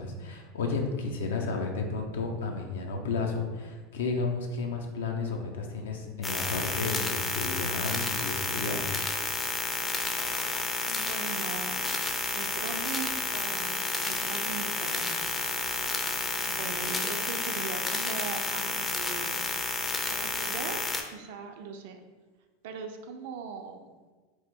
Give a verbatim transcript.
Oye, quisiera saber de pronto a mediano plazo, ¿qué digamos, qué más planes o metas tienes en la parte de liderar y de estudiar? Bueno, el próximo para el próximo bueno, yo creo que sería empezar a, a estudiar, quizá lo sé, pero es como